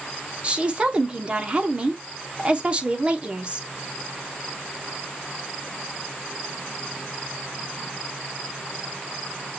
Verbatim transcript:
She seldom came down ahead of me, especially of late years.